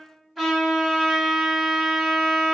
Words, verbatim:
(no speech)